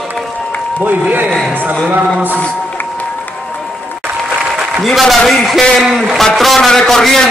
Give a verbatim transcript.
Muy bien, saludamos. ¡Viva la Virgen, patrona de Corrientes!